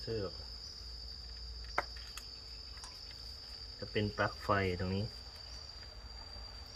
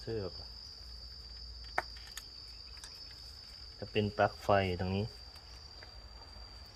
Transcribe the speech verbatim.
เสื้อจะเป็นปลั๊กไฟตรงนี้